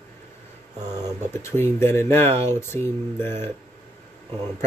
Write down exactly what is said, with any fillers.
Uh, but between then and now, it seemed that um,